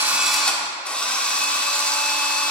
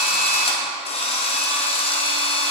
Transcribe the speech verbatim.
(no speech)